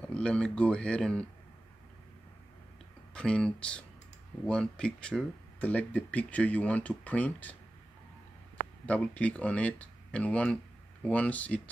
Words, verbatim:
let me go ahead and print one picture. Select the picture you want to print, double click on it, and one once it